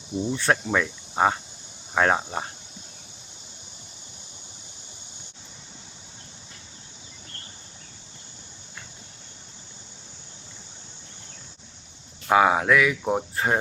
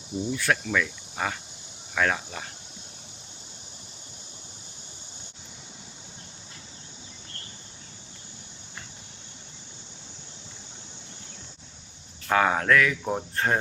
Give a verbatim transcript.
古色味啊，係啦嗱。啊！呢、這個窗